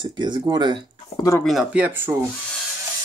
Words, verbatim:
Sypię z góry. Odrobina pieprzu.